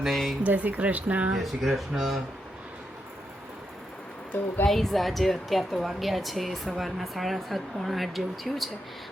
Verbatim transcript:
જય શ્રી કૃષ્ણ. જય શ્રી કૃષ્ણ. તો ગાઈઝ આજે અત્યારે તો વાગ્યા છે સવારના સાડા સાત પોણા આઠ જેવું થયું છે